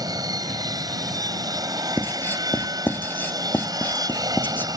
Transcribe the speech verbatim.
(no speech)